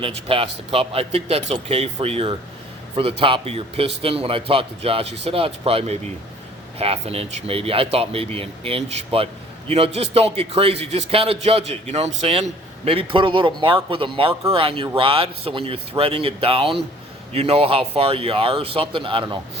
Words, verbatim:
inch past the cup. I think that's okay for your for the top of your piston. When I talked to Josh, he said, oh, it's probably maybe half an inch, maybe. I thought maybe an inch, but, you know, just don't get crazy. Just kind of judge it, you know what I'm saying? Maybe put a little mark with a marker on your rod so when you're threading it down, you know how far you are or something. I don't know.